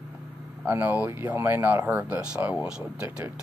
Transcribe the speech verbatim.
I know y'all may not have heard this, I was addicted